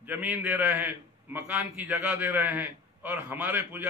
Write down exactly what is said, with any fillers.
जमीन दे रहे हैं, मकान की जगह दे रहे हैं और हमारे पुजारी